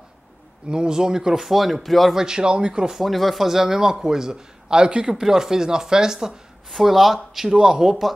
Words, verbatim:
não usou o microfone, o prior vai tirar o microfone e vai fazer a mesma coisa. Aí o que, que o prior fez na festa? Foi lá, tirou a roupa